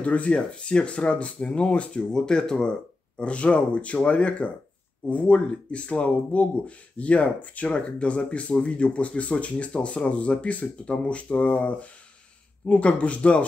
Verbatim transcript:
Друзья, всех с радостной новостью. Вот этого ржавого человека уволили, и слава богу. Я вчера, когда записывал видео после Сочи, не стал сразу записывать, потому что, ну, как бы ждал,